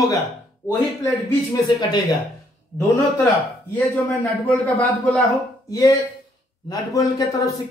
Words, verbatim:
होगा वही प्लेट बीच में से कटेगा दोनों तरफ। ये जो मैं नट बोल्ट का बात बोला हूं ये नट बोल्ट के तरफ से